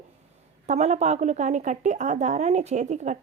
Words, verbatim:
తమలపాకులు కానీ కట్టి ఆ దారాన్ని చేతికి